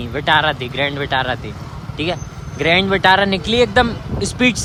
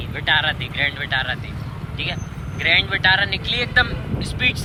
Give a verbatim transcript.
Vitara थी, grand Vitara थी, ठीक है। ग्रैंड विटारा निकली एकदम स्पीड